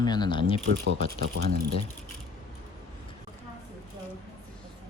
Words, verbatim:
하면은 안 예쁠 것 같다고 하는데